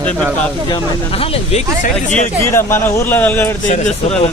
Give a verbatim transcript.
మన ఊర్లో వెలగబెడితే ఏం చేస్తున్నారు?